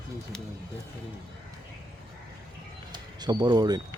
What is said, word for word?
সব বড় বড়